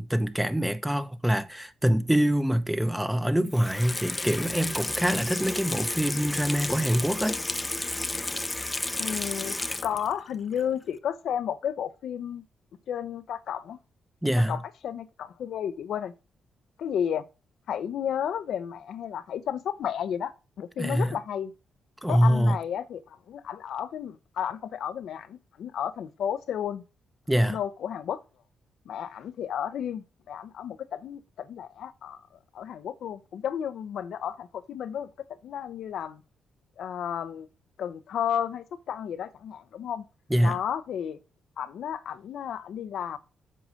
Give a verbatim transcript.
tình cảm mẹ con hoặc là tình yêu mà kiểu ở ở nước ngoài không chị? Kiểu em cũng khá là thích mấy cái bộ phim drama của Hàn Quốc ấy. Ừm, có, hình như chị có xem một cái bộ phim trên K Cộng á, K Cộng Dạ. Action hay K Cộng ti vi gì chị quên rồi. Cái gì à? Hãy nhớ về mẹ hay là hãy chăm sóc mẹ gì đó. Bộ phim nó rất À. là hay. Cái anh Ồ. này á thì ảnh ảnh ở với à, ảnh không phải ở với mẹ ảnh, ảnh ở thành phố Seoul, thủ Dạ. đô của Hàn Quốc. Mẹ ảnh thì ở riêng, mẹ ảnh ở một cái tỉnh tỉnh lẻ ở ở Hàn Quốc luôn, cũng giống như mình ở thành phố Hồ Chí Minh với một cái tỉnh ờ, như là ờ, Cần Thơ hay Sóc Trăng gì đó chẳng hạn, đúng không? Dạ. Đó thì ảnh á, ảnh ờ, ảnh đi làm